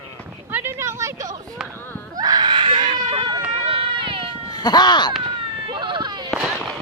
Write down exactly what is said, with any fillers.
I do not like those. Ha!